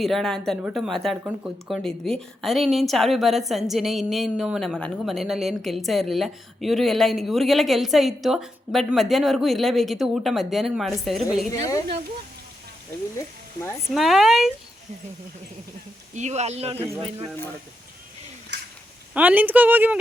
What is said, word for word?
ಇರೋಣ ಅಂತ ಅಂದ್ಬಿಟ್ಟು ಮಾತಾಡ್ಕೊಂಡು ಕೂತ್ಕೊಂಡಿದ್ವಿ. ಅಂದರೆ ಇನ್ನೇನು ಚಾವಿ ಬರೋದು ಸಂಜೆನೇ, ಇನ್ನೇನು ನಮ್ಮ ನನಗೂ ಮನೆಯಲ್ಲಿ ಏನು ಕೆಲಸ ಇರಲಿಲ್ಲ. ಇವರು ಎಲ್ಲ ಇವ್ರಿಗೆಲ್ಲ ಕೆಲಸ ಇತ್ತು, ಬಟ್ ಮಧ್ಯಾಹ್ನವರೆಗೂ ಇರಲೇಬೇಕಿತ್ತು. ಊಟ ಮಧ್ಯಾಹ್ನಕ್ಕೆ ಮಾಡಿಸ್ತಾಯಿದ್ರು. ಬೆಳಿಗ್ಗೆ ಸ್ಮೈಲ್ ಇವು ಅಲ್ಲೋ ಹಾಂ ನಿಂತ್ಕೋ ಹೋಗಿ